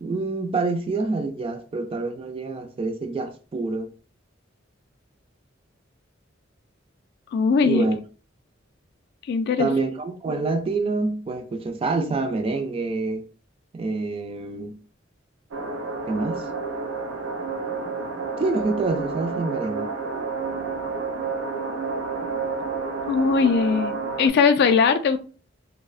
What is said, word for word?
Mm, parecidas al jazz, pero tal vez no llegan a ser ese jazz puro. Y Oye, bueno, qué también interesante. como buen latino, pues escucho salsa, merengue, eh, ¿qué más? Sí, más que todo eso, salsa y merengue. Oye, ¿y sabes bailar? ¿Te-